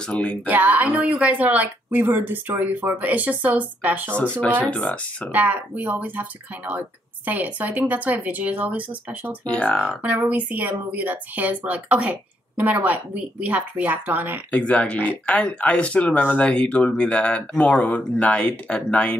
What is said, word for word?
a link that, yeah, you know, I know you guys are like, we've heard this story before, but it's just so special, so to, special us to us so. that we always have to kind of like say it. So I think that's why Vijay is always so special to us. Yeah. Whenever we see a movie that's his, we're like, okay, no matter what, we, we have to react on it. Exactly. Right. And I still remember that he told me that tomorrow night at nine